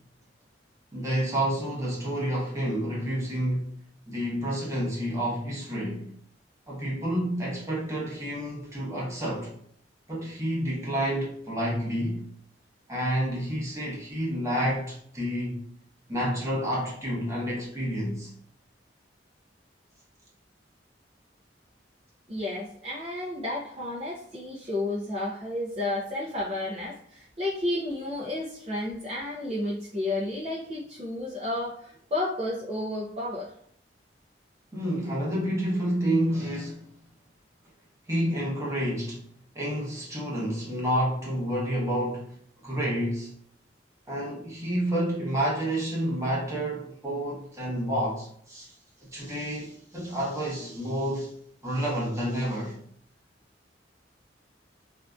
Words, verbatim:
There's also the story of him refusing the presidency of Israel. Uh, People expected him to accept, but he declined politely, and he said he lacked the natural aptitude and experience. Yes, and that honesty shows uh, his uh, self awareness. Like he knew his strengths and limits clearly, like he chose a purpose over power. Hmm, Another beautiful thing is he encouraged young students not to worry about grades, and he felt imagination mattered more than marks. Today, that advice is more relevant than ever.